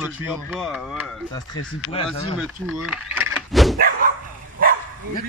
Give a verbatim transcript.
Je vois pas, ouais. Ça stresse pour elle. Vas-y, mets tout, ouais.